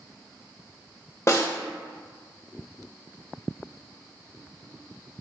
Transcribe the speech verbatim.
(no speech)